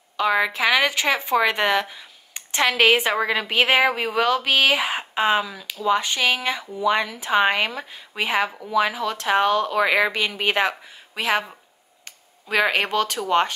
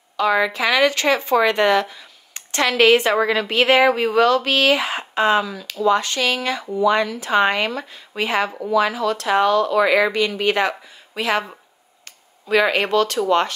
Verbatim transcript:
our Canada trip for the ten days that we're gonna be there. We will be um, washing one time. We have one hotel or Airbnb that we have we are able to wash